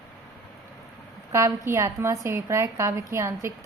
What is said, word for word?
काव्य की आत्मा से अभिप्राय काव्य की आंतरिकता